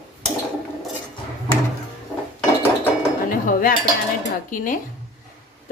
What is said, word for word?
અને હવે આપણે આને ઢાંકીને